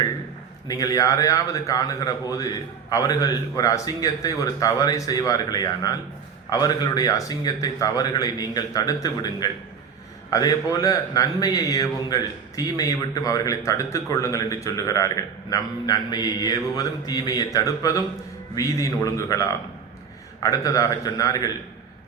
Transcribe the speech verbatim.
நீங்கள் யாரையாவது காணுகிற போது அவர்கள் ஒரு அசிங்கத்தை ஒரு தவறை செய்வார்களேயானால் அவர்களுடைய அசிங்கத்தை தவறுகளை நீங்கள் தடுத்து விடுங்கள். அதே போல நன்மையை ஏவுங்கள், தீமையை விட்டும் அவர்களை தடுத்துக் கொள்ளுங்கள் என்று சொல்லுகிறார்கள். நம் நன்மையை ஏவுவதும் தீமையை தடுப்பதும் வீதியின் ஒழுங்குகளாகும். அடுத்ததாக சொன்னார்கள்,